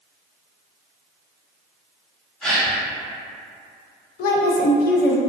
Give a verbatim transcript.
Lightness infuses